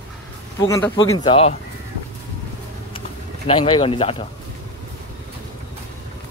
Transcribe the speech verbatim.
पुग्नु त पुगिन्छ फ्लाइङ बाई गर्ने जाँट हो।